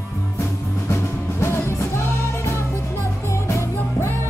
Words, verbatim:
(no speech)